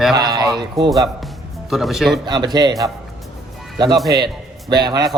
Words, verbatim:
ถ่ายคู่กับตุ๊ดอาเปเช่ตุ๊ดอาเปเช่ครับแล้วก็เพจแวร์พระนคร